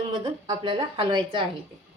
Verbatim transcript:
मधून आपल्याला हलवायचं आहे ते.